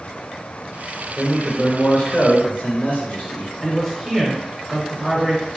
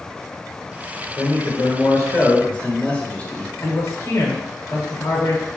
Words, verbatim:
Then you could learn Morse code and send messages to each other. And what's clear, Doctor Harvard